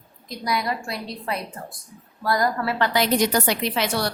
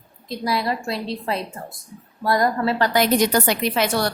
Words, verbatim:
कितना आएगा twenty five thousand. मतलब हमें पता है कि जितना सेक्रीफाइस होगा